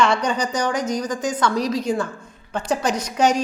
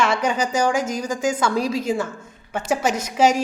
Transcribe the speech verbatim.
ആഗ്രഹത്തോടെ ജീവിതത്തെ സമീപിക്കുന്ന പച്ചപ്പരിഷ്കാരി